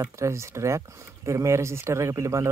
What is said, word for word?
රෙසිස්ටරයක්. ඉතින් මේ රෙසිස්ටර් එක පිළිබඳව